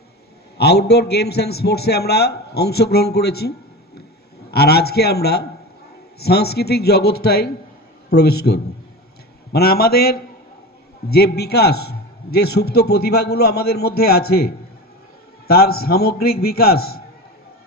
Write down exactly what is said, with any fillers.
Outdoor games and স্পোর্টসে আমরা অংশগ্রহণ করেছি, আর আজকে আমরা সাংস্কৃতিক জগৎটাই প্রবেশ করব। মানে আমাদের যে বিকাশ, যে সুপ্ত প্রতিভাগুলো আমাদের মধ্যে আছে, তার সামগ্রিক বিকাশ